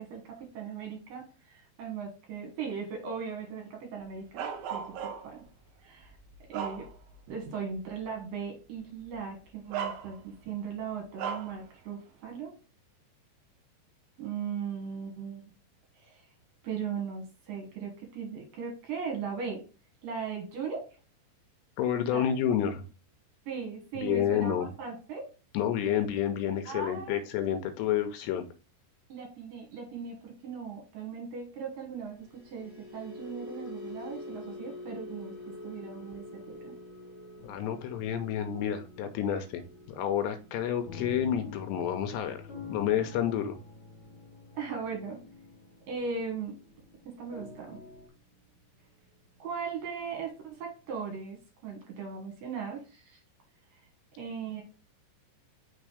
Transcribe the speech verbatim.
es el Capitán América. Además que, sí, es, obviamente es el Capitán América, soy súper fan. Eh, estoy entre la B y la que me estás diciendo, la otra de Mark Ruffalo. Mm, pero no sé, creo que tiene, creo que es la B, la de Junior. Robert Downey junior Sí, sí, me Bien, suena no. bastante. No, bien, bien, bien, excelente, Ah, excelente tu deducción. le atiné, le atiné porque no, realmente creo que alguna vez escuché ese tal Junior en algún lado y se lo asocié, pero no es que estuviera muy segura. Ah, no, pero bien, bien, mira, te atinaste. Ahora creo que mi turno, vamos a ver. No me des tan duro. Ah, bueno, em, esta me gusta. ¿Cuál de estos actores, cuál que te voy a mencionar, eh,